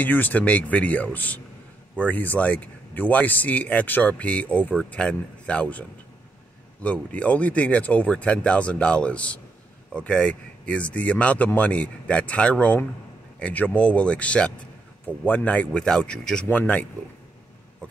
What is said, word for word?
used to make videos where he's like, do I see X R P over ten thousand? Lou, the only thing that's over ten thousand dollars, okay, is the amount of money that Tyrone and Jamal will accept for one night without you. Just one night, Lou.